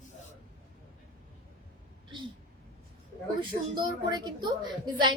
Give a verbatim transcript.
খুব সুন্দর করে কিন্তু ডিজাইন